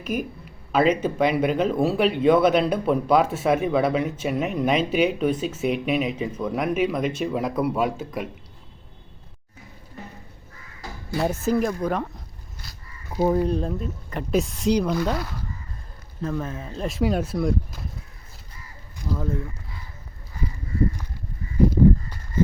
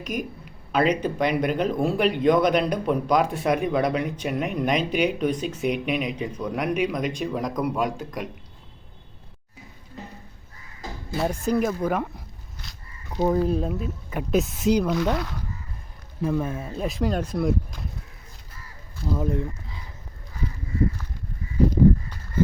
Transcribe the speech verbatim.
அழைத்து பயன்பெறுங்கள். உங்கள் யோகதண்டம் பொன் Parthasarathy, Vadapalani, Chennai. Nine three eight two six eight nine eight eight four. நன்றி, மகிழ்ச்சி, வணக்கம், வாழ்த்துக்கள். நரசிங்கபுரம் கோயிலேருந்து கடைசி வந்தால் நம்ம லக்ஷ்மி நரசிம்மர் ஆலயம்.